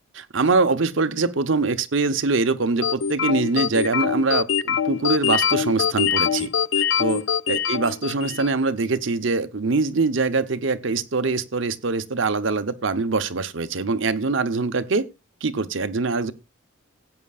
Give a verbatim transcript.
আমার অফিস পলিটিক্সে প্রথম এক্সপেরিয়েন্স ছিল এরকম যে প্রত্যেকে নিজ, নিজ জায়গায় আমরা আমরা পুকুরের বাস্তুসংস্থান পড়েছি। তো এ এই বাস্তুসংস্থানে আমরা দেখেছি যে নিজ, নিজ জায়গা থেকে একটা স্তরে, স্তরে, স্তরে, স্তরে আলাদা, আলাদা প্রাণীর বসবাস রয়েছে এবং একজন আরেকজনকাকে কি করছে? একজনে আরেকজন